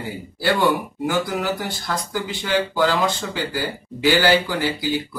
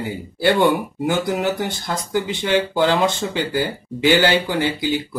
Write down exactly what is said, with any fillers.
দিন এবং নতুন নতুন স্বাস্থ্য বিষয়ক পরামর্শ পেতে বেল আইকনে ক্লিক করুন।